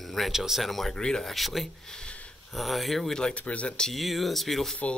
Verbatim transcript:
Rancho Santa Margarita, actually. Uh, here we'd like to present to you this beautiful